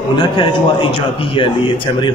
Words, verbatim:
هناك أجواء إيجابية لتمرير